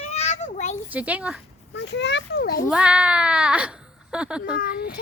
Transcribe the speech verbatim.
Rồi chén qua. Wow.